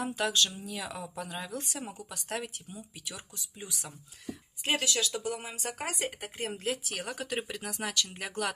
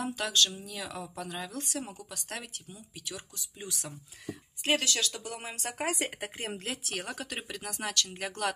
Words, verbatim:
Там также мне понравился, могу поставить ему пятерку с плюсом. Следующее, что было в моем заказе, это крем для тела, который предназначен для гладкого